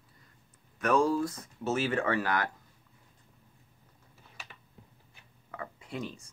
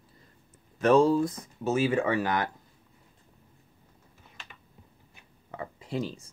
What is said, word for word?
Those, believe it or not, are pennies.